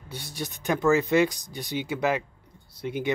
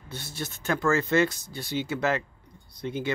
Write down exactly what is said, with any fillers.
This is just a temporary fix, just so you can back, so you can get